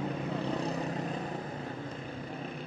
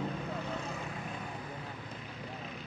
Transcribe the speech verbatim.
(no speech)